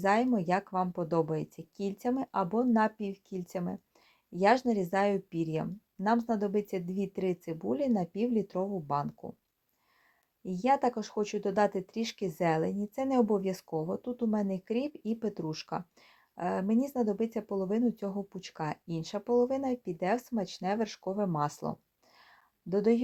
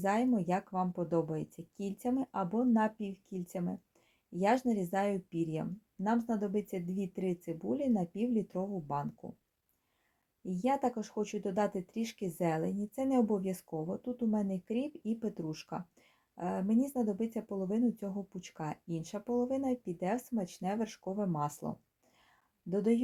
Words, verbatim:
Нарізаємо, як вам подобається, кільцями або напівкільцями. Я ж нарізаю пір'ям. Нам знадобиться дві-три цибулі на півлітрову банку. Я також хочу додати трішки зелені, це не обов'язково. Тут у мене кріп і петрушка. Мені знадобиться половину цього пучка, інша половина піде в смачне вершкове масло. Додаю